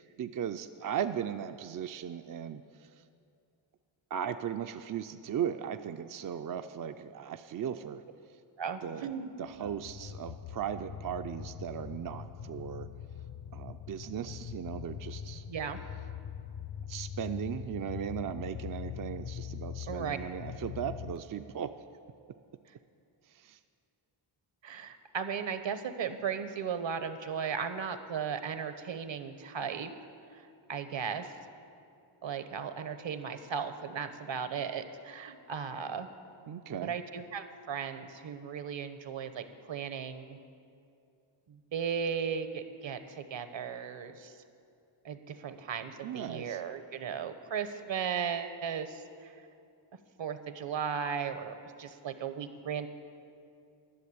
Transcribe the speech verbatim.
because I've been in that position and I pretty much refuse to do it. I think it's so rough. Like, I feel for Yeah. the the hosts of private parties that are not for uh, business. You know, they're just Yeah. spending. You know what I mean? They're not making anything. It's just about Right. spending money. I feel bad for those people. I mean, I guess if it brings you a lot of joy, I'm not the entertaining type, I guess. Like, I'll entertain myself, and that's about it. Uh, but Okay. I do have friends who really enjoy, like, planning big get-togethers at different times of the Nice. year, you know, Christmas, fourth of July, or just, like, a week ran